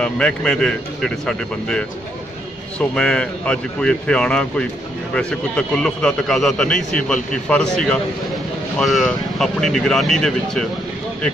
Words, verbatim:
महकमे के जिहड़े साडे बंदे है, सो मैं अज कोई इत्थे आना कोई वैसे कोई तकल्लुफ का तकाजा तो नहीं सी, बल्कि फर्ज सीगा और अपनी निगरानी दे विच एक